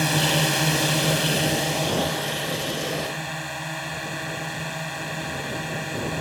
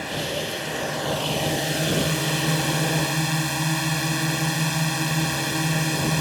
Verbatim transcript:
(no speech)